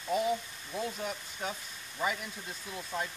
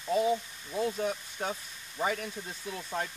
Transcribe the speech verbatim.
all rolls up, stuffs right into this little side